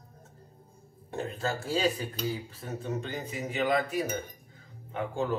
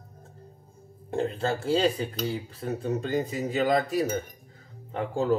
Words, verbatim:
Nu știu dacă iese, că sunt împrinși în gelatină acolo.